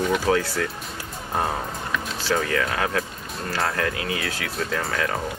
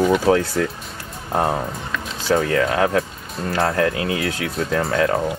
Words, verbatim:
replace it. Um, so yeah, I've have not had any issues with them at all.